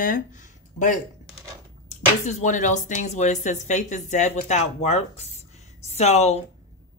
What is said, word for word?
But this is one of those things where it says faith is dead without works. So